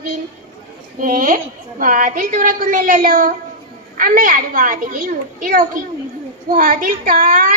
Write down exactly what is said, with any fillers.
ഏ വാതിൽ തുറക്കുന്നില്ലല്ലോ. അമ്മയാട് വാതിലിൽ മുട്ടി നോക്കി. വാതിൽ താ